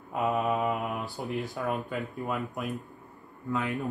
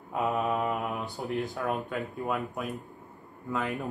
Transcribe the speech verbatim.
Uh, so this is around twenty-one point nine